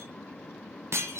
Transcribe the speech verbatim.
(no speech)